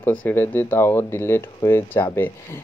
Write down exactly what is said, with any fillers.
উপস্থিত তাও ডিলিট হয়ে যাবে।